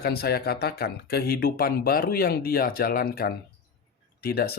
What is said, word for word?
akan saya katakan, kehidupan baru yang dia jalankan tidak